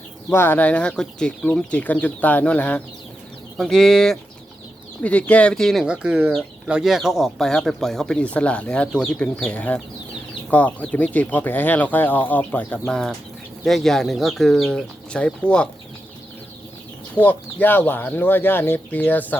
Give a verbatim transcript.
ว่าอะไรนะฮะก็จิกลุมจิกกันจนตายนั่นแหละฮะบางทีวิธีแก้วิธีหนึ่งก็คือเราแยกเขาออกไปครับไปปล่อยเขาเป็นอิสระเลยฮะตัวที่เป็นแผลฮะก็จะไม่จิกพอแผลแห้งเราค่อยเอาเอาปล่อยกลับมาแยกอย่างหนึ่งก็คือใช้พวกพวกหญ้าหวานหรือว่าหญ้าเนเปียร์